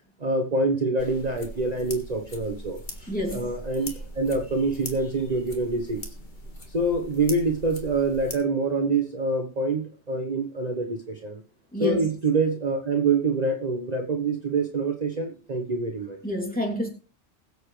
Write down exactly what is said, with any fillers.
uh, points regarding the I P L and its auction also, Yes. uh, and and the upcoming seasons in twenty twenty-six. So we will discuss uh, later more on this uh, point uh, in another discussion. So it's Yes. today's. Uh, I'm going to wrap, uh, wrap up this today's conversation. Thank you very much. Yes. Thank you.